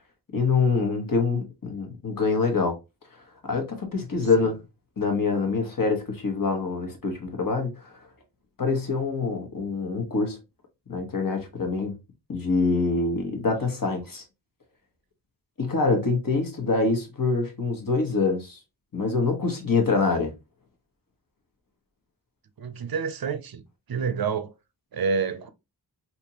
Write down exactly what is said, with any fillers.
e não, não tem um, um, um ganho legal. Aí eu tava Sim. pesquisando na minha, nas minhas férias que eu tive lá no, nesse meu último trabalho, apareceu um, um, um curso na internet para mim de Data Science. E, cara, eu tentei estudar isso por acho que uns dois anos, mas eu não consegui entrar na área. Hum, Que interessante, que legal. É,